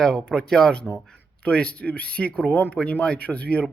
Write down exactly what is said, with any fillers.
протяжно. Тобто всі кругом розуміють, що звір